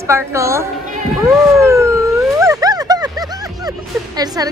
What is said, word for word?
Sparkle. Ooh. I just had a